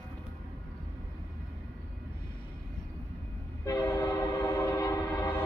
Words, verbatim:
(no speech)